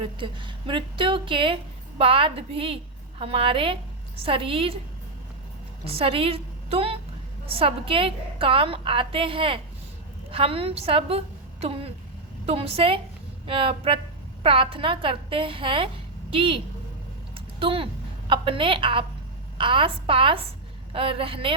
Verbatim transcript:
मृत्यु मृत्यु के बाद भी हमारे शरीर शरीर तुम सबके काम आते हैं। हम सब तुम तुमसे प्रार्थना करते हैं कि तुम अपने आप आस पास रहने